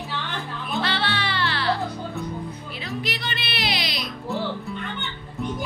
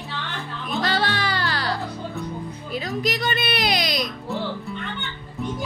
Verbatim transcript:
বাবা এরম কি করে?